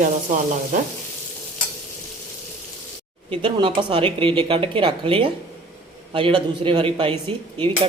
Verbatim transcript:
ਜ਼ਿਆਦਾ ਸਵਾਦ ਲੱਗਦਾ। ਇੱਧਰ ਹੁਣ ਆਪਾਂ ਸਾਰੇ ਕਰੇਲੇ ਕੱਢ ਕੇ ਰੱਖ ਲਏ ਆ। ਆ ਜਿਹੜਾ ਦੂਸਰੇ ਵਾਰੀ ਪਾਈ ਸੀ ਇਹ ਵੀ